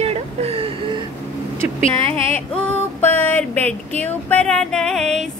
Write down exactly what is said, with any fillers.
है ऊपर बेड के ऊपर आना है।